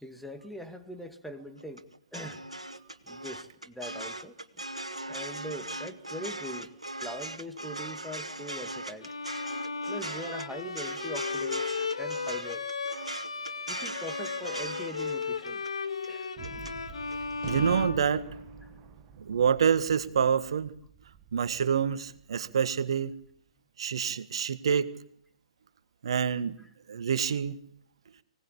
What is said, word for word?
Exactly, I have been experimenting this that also, and uh, that's very true. Plant-based proteins are so versatile. Plus, they are high in antioxidants and fiber, which is perfect for anti-aging nutrition. You know that what else is powerful? Mushrooms, especially shish- shiitake and rishi.